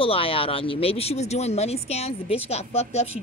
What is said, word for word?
eye out on you. Maybe she was doing money scams. The bitch got fucked up. She